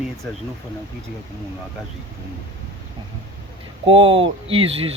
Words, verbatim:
Netsa zvinofanira kuitika kumunhu akazvituma. Ko izvi